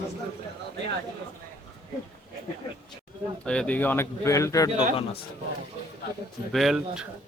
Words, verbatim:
এদিকে অনেক বেল্টের দোকান আছে, বেল্ট